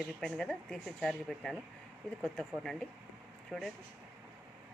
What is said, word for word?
చెప్పాను కదా, తీసి ఛార్జ్ పెట్టాను. ఇది కొత్త ఫోన్ అండి, చూడండి.